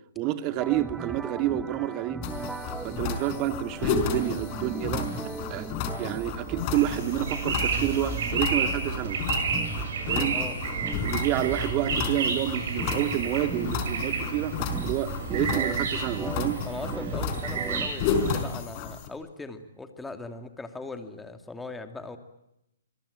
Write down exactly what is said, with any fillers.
ونطق غريب وكلمات غريبه وجرامر غريب، فانت بالنسبه لك بقى انت مش فاهم الدنيا الدنيا بقى. آه، يعني اكيد كل واحد مننا فكر التفكير اللي هو يا ريتني ما دخلت ثانوي، فاهم؟ بيجي على الواحد وقت كده اللي هو من صعوبه المواد والمواد كتيره اللي هو يا ريتني ما دخلت ثانوي، فاهم؟ انا اصلا في اول سنه في ثانوي قلت لا، انا اول ترم قلت لا ده انا ممكن احول صنايع بقى